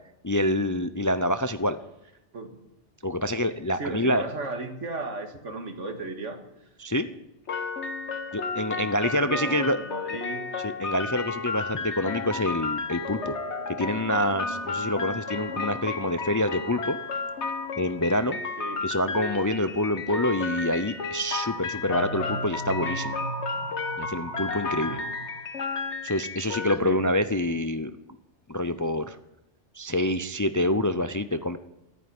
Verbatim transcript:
Y, el, y las navajas igual. Pues, lo que pasa es que la, sí, a mí la... a Galicia es económico, ¿eh? Te diría. ¿Sí? Yo, en, en Galicia lo que sí que es... Sí, en Galicia lo que sí que es bastante económico es el, el pulpo. Que tienen unas... No sé si lo conoces, tienen como una especie como de ferias de pulpo en verano. Que se van como moviendo de pueblo en pueblo y ahí es súper, súper barato el pulpo y está buenísimo. Y hacen un pulpo increíble. Eso, es, eso sí que lo probé una vez y rollo por seis, siete euros o así te come.